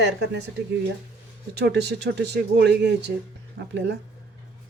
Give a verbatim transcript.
तयार करण्यासाठी घेऊया. छोटेसे छोटेसे गोळे घ्यायचे आपल्याला.